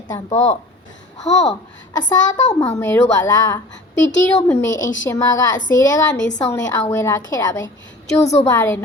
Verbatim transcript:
တန်ပေါ့ဟောအစားအသောက်မောင်မယ်တို့ပါလားပီတီတို့မမေအိမ်ရှင်မကဈေးထဲကနေစုံလင်အောင်ဝယ်လာခဲ့တာပဲကြိုးစိုးပါတယ်